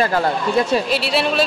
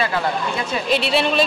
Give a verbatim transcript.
Colour, ঠিক আছে? এই ডিজাইনগুলো